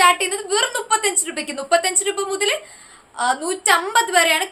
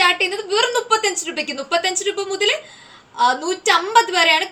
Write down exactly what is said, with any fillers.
Start ചെയ്യുന്നത് വെറും മുപ്പത്തഞ്ച് രൂപയ്ക്ക്. മുപ്പത്തഞ്ച് രൂപ മുതൽ നൂറ്റമ്പത് വരെയാണ്